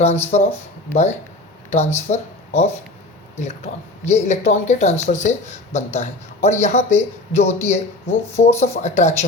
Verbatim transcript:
Transfer of bye transfer of electron, ये electron के transfer से बनता है। और यहाँ पे जो होती है वो फोर्स ऑफ अट्रैक्शन